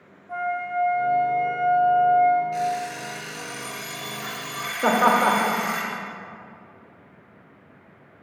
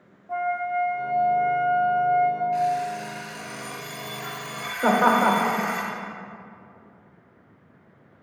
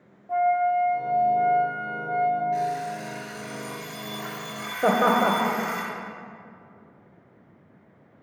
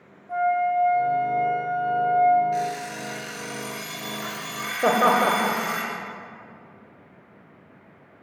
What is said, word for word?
(no speech)